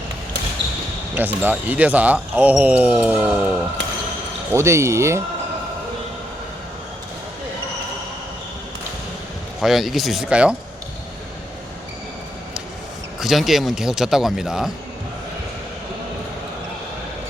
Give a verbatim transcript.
그렇습니다. 이 대 사. 어호. 오 대 이. 과연 이길 수 있을까요? 그전 게임은 계속 졌다고 합니다.